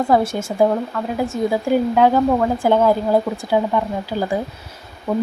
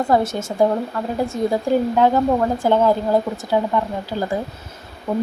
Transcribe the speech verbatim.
സവിശേഷതകളും അവരുടെ ജീവിതത്തിൽ ഉണ്ടാകാൻ പോകുന്ന ചില കാര്യങ്ങളെ കുറിച്ചിട്ടാണ് പറഞ്ഞിട്ടുള്ളത്.